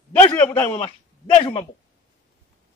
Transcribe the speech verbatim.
Deixa eu botar uma mais. Deixa uma boca.